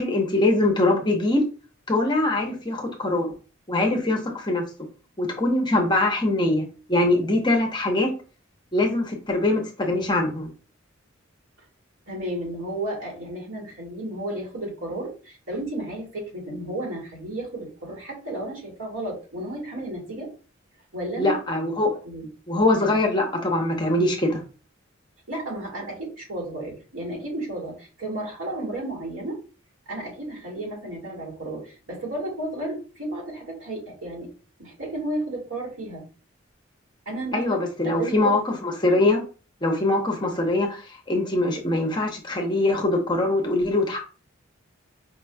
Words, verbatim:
انت لازم تربي جيل طالع عارف ياخد قرار وعارف يثق في نفسه وتكوني مشبعاه حنية. يعني دي ثلاث حاجات لازم في التربية ما تستغنيش عنهم. تمام، ان هو يعني احنا نخليه ان هو اللي ياخد القرار. لو انت معايا فكره ان هو انا هخليه ياخد القرار حتى لو انا شايفاه غلط وان هو يتحمل النتيجه، ولا انا لا وهو وهو صغير لا طبعا ما تعمليش كده. لا، ما انا اكيد مش هو صغير، يعني اكيد مش هو صغير في مرحله عمريه معينه انا اكيد هخليه مثلا يعتمد على القرار، بس برضه هو صغير في بعض الحاجات هي يعني محتاج ان هو ياخد القرار فيها. انا ايوه بس لو لو في انت مواقف مصيرية لو في مواقف مصيرية انت مش ما ينفعش تخليه ياخد القرار وتقولي له